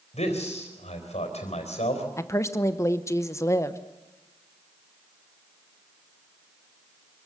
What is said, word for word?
This, I thought to myself, I personally believe Jesus lived.